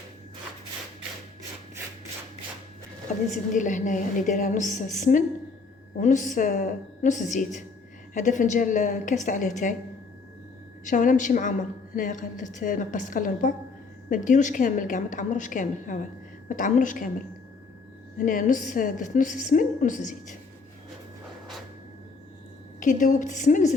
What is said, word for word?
غادي نزيد ندير له هنايا اللي دايره نص السمن ونص نص الزيت. هذا فنجان كاس تاع لاتاي شاو انا ماشي معمر. هنايا قلت نقصت قل ربع، ما ديروش كامل كاع، ما تعمروش كامل، ها ما تعمروش كامل. هنا نص درت نص السمن ونص الزيت. كي ذوبت السمن